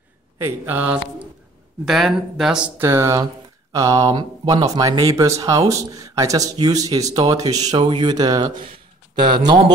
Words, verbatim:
Hey, uh, then that's the um, one of my neighbor's house. I just use his door to show you the the normal